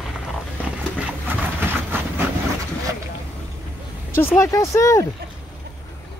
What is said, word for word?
Just like I said.